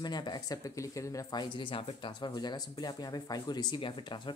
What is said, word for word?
मैंने यहाँ पे एक्सेप्ट पे क्लिक कर दिया, मेरा फाइल इजीली यहाँ पे ट्रांसफर हो जाएगा। सिंपली आप यहाँ पे फाइल को रिसीव या फिर ट्रांसफर